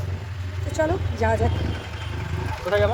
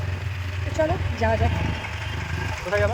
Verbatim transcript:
তো চলো যাওয়া যাক। কোথায় যাবো?